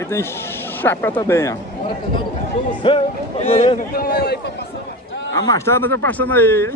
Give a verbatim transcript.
Tem chapéu também, ó. Beleza? A Mastada tá passando aí.